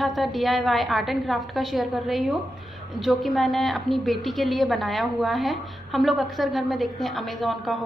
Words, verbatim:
था D I Y art and craft का share कर रही हूँ, जो कि मैंने अपनी बेटी के लिए बनाया हुआ है। हम लोग अक्सर घर में देखते हैं अमेज़ॉन का